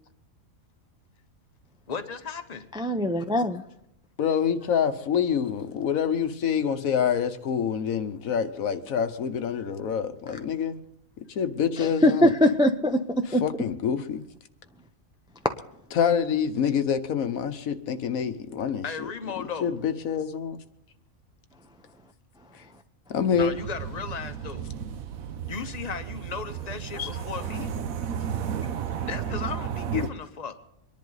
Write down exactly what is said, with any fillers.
What just happened? I don't even know. Bro, he try to flee you. Whatever you say, he gonna say, all right, that's cool, and then try like try to sweep it under the rug. Like, nigga, get your bitch ass on. Fucking goofy. Tired of these niggas that come in my shit thinking they running hey, shit. Remo, get your bitch ass on. I'm here. No, you gotta realize though. You see how you noticed that shit before me? That's because I don't be giving a fuck.